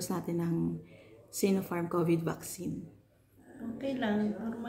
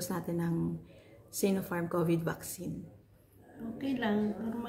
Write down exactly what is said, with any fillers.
natin ng Sinopharm COVID vaccine. Okay lang.